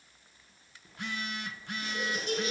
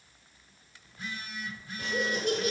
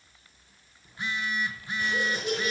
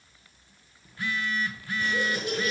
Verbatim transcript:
(no speech)